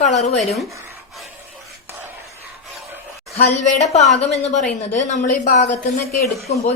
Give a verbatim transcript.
Colour വരും. ഹൽവയുടെ പാകം എന്ന് പറയുന്നത് നമ്മൾ ഈ ഭാഗത്തു നിന്നൊക്കെ എടുക്കുമ്പോൾ